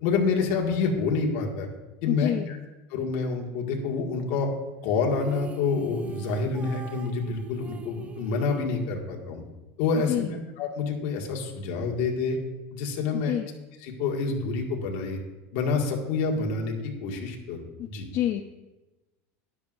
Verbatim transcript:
मगर मेरे से अब ये हो नहीं पाता है कि मैं जी। कैसे करूँ, मैं उनको देखो वो उनका कॉल आना तो ज़ाहिरन है कि मुझे बिल्कुल उनको मना भी नहीं कर पाता हूँ। तो जी। ऐसे में अगर आप मुझे कोई ऐसा सुझाव दे दें, जिससे ना मैं जी। इस चीज़ को इस दूरी को बनाए बना सकूँ या बनाने की कोशिश करूँ? जी। जी।